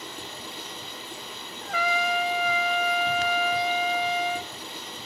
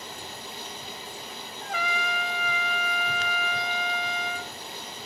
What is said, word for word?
(no speech)